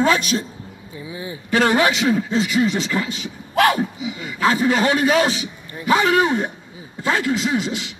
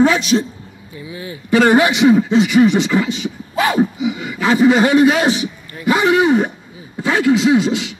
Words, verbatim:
Resurrection. Amen. The resurrection is Jesus Christ. Woo! After the Holy Ghost. Hallelujah. Thank you, Jesus.